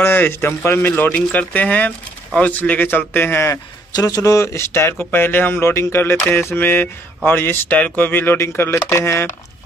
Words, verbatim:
इस डंपर में लोडिंग करते हैं और इसे लेके चलते हैं। चलो चलो इस टायर को पहले हम लोडिंग कर लेते हैं इसमें, और इस टायर को भी लोडिंग कर लेते हैं।